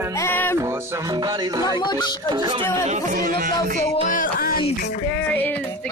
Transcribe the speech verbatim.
Um, or somebody not like much. I just stayed with Casino Club for a while, and there is the